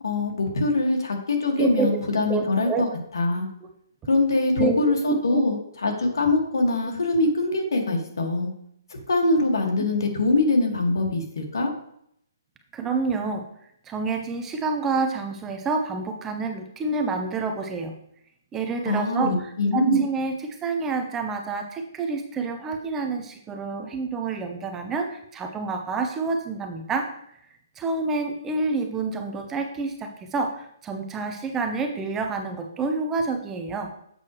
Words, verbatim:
어, 목표를 작게 쪼개면 부담이 덜할 것 같아. 그런데 도구를 써도 자주 까먹거나 흐름이 끊길 때가 있어. 습관으로 만드는 데 도움이 되는 방법이 있을까? 그럼요. 정해진 시간과 장소에서 반복하는 루틴을 만들어 보세요. 예를 아, 들어서 루틴. 아침에 책상에 앉자마자 체크리스트를 확인하는 식으로 행동을 연결하면 자동화가 쉬워진답니다. 처음엔 일, 이 분 정도 짧게 시작해서 점차 시간을 늘려가는 것도 효과적이에요.